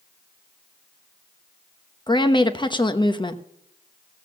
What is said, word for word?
Graham made a petulant movement.